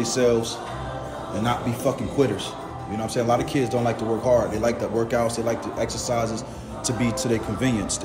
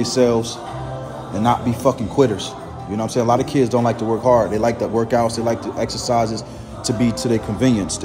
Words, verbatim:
yourselves and not be fucking quitters. You know what I'm saying? A lot of kids don't like to work hard. They like the workouts, they like the exercises to be to their convenience.